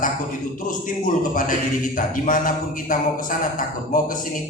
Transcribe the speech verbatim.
Takut itu terus timbul kepada diri kita. Dimanapun kita mau ke sana takut, mau ke sini